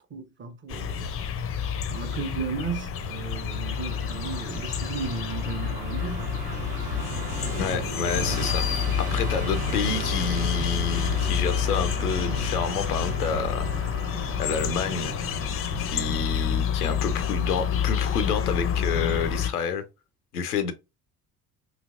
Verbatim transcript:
trop, enfin pour un peu de biomasse, euh, ouais, ouais, c'est ça. Après, t'as d'autres pays qui, qui gèrent ça un peu différemment. Par exemple, t'as, t'as l'Allemagne qui, qui est un peu prudent, plus prudente avec euh, l'Israël, du fait de